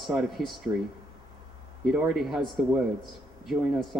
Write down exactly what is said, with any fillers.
side of history, it already has the words, join us